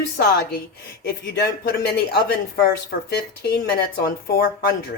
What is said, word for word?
soggy if you don't put them in the oven first for fifteen minutes on four hundred.